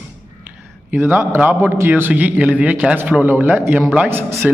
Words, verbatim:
இதுதான் Robert Kiyosaki எழுதிய cash ஃப்ளோவில் உள்ள எம்ப்ளாய்ஸ் செல்